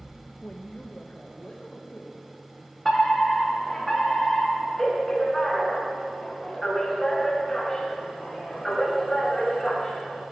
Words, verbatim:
Await further instructions. Await further instructions.